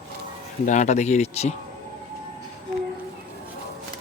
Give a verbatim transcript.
ডানাটা দেখিয়ে দিচ্ছি।